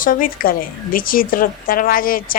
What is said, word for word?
शोभित करें। विचित्र दरवाजे